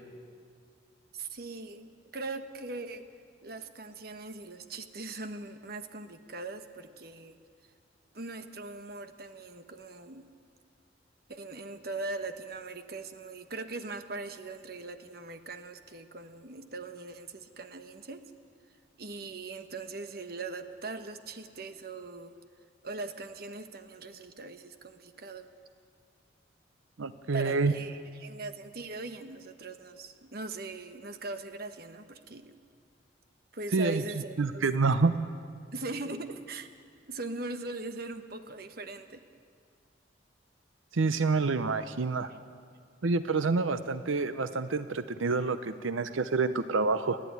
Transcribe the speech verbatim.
Sí, creo que las canciones y los chistes son más complicados porque nuestro humor también como en, en toda Latinoamérica es muy, creo que es más parecido entre latinoamericanos que con estadounidenses y canadienses. Y entonces el adaptar los chistes o, o las canciones también resulta a veces complicado Ok. para que tenga sentido y a nosotros nos, nos, dé- nos cause gracia, ¿no? Porque pues Sí, a hay veces chistes que no. sí, su humor suele ser un poco diferente. Sí, sí me lo imagino. Oye, pero suena bastante, bastante entretenido lo que tienes que hacer en tu trabajo.